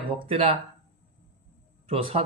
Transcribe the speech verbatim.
ভক্তেরা প্রসাদ